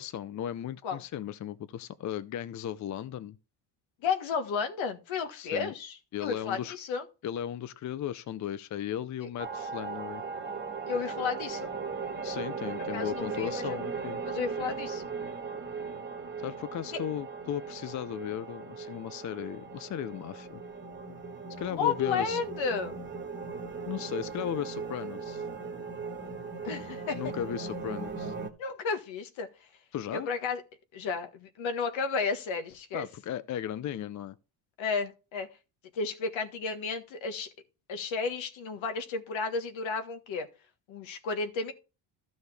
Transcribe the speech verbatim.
Não é muito Qual? conhecido, mas tem uma pontuação. Uh, Gangs of London. Gangs of London? Foi ele que Sim. fez? Ele eu é, um dos, ele é um dos criadores, são dois. É ele e o Matt Flannery. Eu ouvi falar disso. Sim, tem, tem boa pontuação. Vi, mas eu ouvi falar disso. Sabes, por acaso estou a precisar de ver assim, uma série uma série de máfia. Se calhar vou ver... A... Não sei, se calhar vou ver Sopranos. Nunca vi Sopranos. Nunca viste? Tu já? Eu por acaso já, mas não acabei a série, esquece. Ah, porque é, é grandinha, não é? É, é. Tens que ver que antigamente as, as séries tinham várias temporadas e duravam o quê? Uns quarenta minutos.